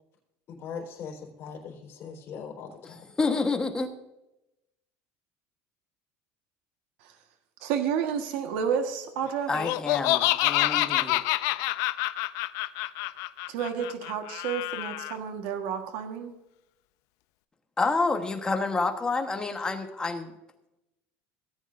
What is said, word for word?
Bart says it privately, he says yo all the time. So you're in Saint Louis, Audra? I am. Do I get to couch surf the next time I'm there rock climbing? Oh, do you come and rock climb? I mean, I'm I'm